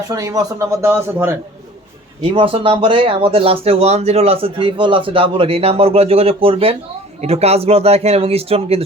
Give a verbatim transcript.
আসলে এই মাসের নাম্বার দেওয়া আছে, ধরেন এই মাসের নাম্বারে আমাদের লাস্টে ওয়ান জিরো লাস্টে থ্রি ফোর লাস্টে ডাবল এইট এই নাম্বারগুলো যোগাযোগ করবেন। একটু কাজগুলো দেখেন এবং স্টোন কিন্তু